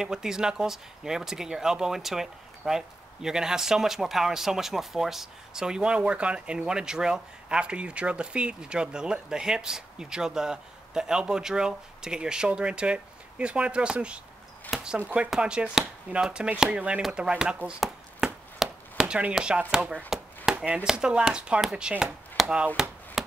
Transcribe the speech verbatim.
with these knuckles, you're able to get your elbow into it, right? You're going to have so much more power and so much more force. So you want to work on it, and you want to drill. After you've drilled the feet, you've drilled the, the hips, you've drilled the, the elbow drill to get your shoulder into it. You just want to throw some, some quick punches, you know, to make sure you're landing with the right knuckles and turning your shots over. And this is the last part of the chain. Uh,